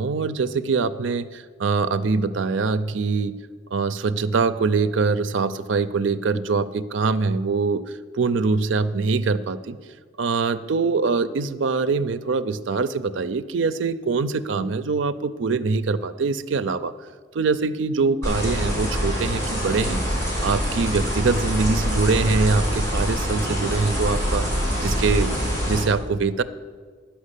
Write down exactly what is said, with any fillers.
और जैसे कि आपने अ, अभी बताया कि अ, स्वच्छता को लेकर, साफ-सफाई को लेकर जो आपके काम हैं, वो पूर्ण रूप से आप नहीं कर पाती। अ, तो अ, इस बारे में थोड़ा विस्तार से बताइए कि ऐसे कौन-से काम हैं जो आप पूरे नहीं कर पाते इसके अलावा? तो जैसे कि जो कार्य हैं वो छोटे हैं कि बड़े हैं? आपकी व्यक्तिगत ज़िंदगी से जुड़े हैं या आपके कार्यस्थल से जुड़े हैं जो आपका जिसके जिससे आपको वेतन